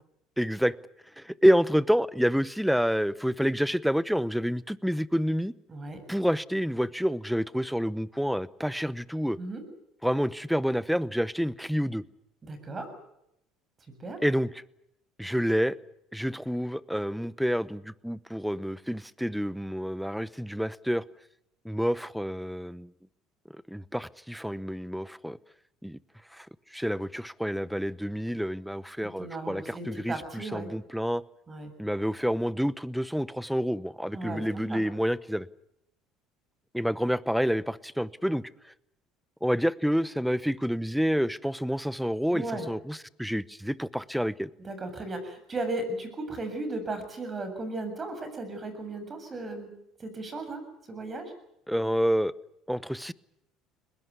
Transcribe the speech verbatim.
Exact et entre temps, il y avait aussi la il faut il fallait que j'achète la voiture, donc j'avais mis toutes mes économies Ouais. pour acheter une voiture que j'avais trouvée sur le bon coin, heu, pas cher du tout, heu, Mmh mh. vraiment une super bonne affaire, donc j'ai acheté une Clio deux D'accord, super. et donc je l'ai, je trouve, heu, mon père donc du coup pour, heu, me féliciter de mon ma réussite du master m'offre, hem, heu, une partie, enfin il me il m'offre, heu, il f tu sais la voiture je crois elle, elle valait deux mille, heu, il m'a Il offert, te heu, je l'a crois la remboursé carte une grise partie, plus un ouais. bon plein. Ouais. Il m'avait offert au moins deux ou tr deux cents ou trois cents euros bon avec le Ouais, les be les sympa. moyens qu'ils avaient et ma grand-mère pareil, elle avait participé un petit peu donc on va dire que ça m'avait fait économiser, heu, je pense au moins cinq cents euros et les cinq cents Ouais. euros c'est ce que j'ai utilisé pour partir avec elle. D'accord, très bien. Tu avais du coup prévu de partir, heu, combien de temps en fait? Ça durait combien de temps ce cet échange-là, ce voyage? Heu, entre six